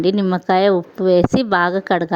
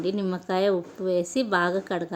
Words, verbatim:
నిమ్మకాయ ఉప్పు వేసి బాగా కడగాలి.